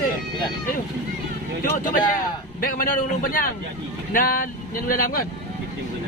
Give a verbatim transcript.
Cuba cuba baca. Baik mana dulu panjang. Dan yang udah dalam kan?